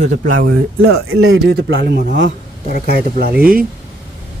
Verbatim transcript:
The plow, le, le, do the plow, mono, or a kite the plally.